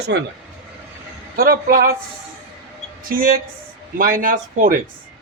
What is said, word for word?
হয় না। ধরো plus three x minus four x